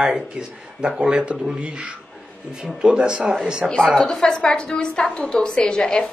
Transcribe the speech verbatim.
parques, da coleta do lixo, enfim, todo essa, esse aparato. Isso tudo faz parte de um estatuto, ou seja, é